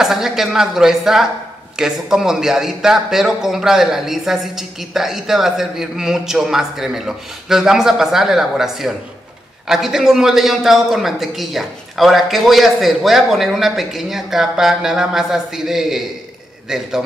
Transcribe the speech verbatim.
lasaña que es más gruesa, que es como ondeadita, pero compra de la lisa así chiquita y te va a servir mucho más, créemelo. Entonces vamos a pasar a la elaboración. Aquí tengo un molde ya untado con mantequilla. Ahora, ¿qué voy a hacer? Voy a poner una pequeña capa nada más así de, del tomate.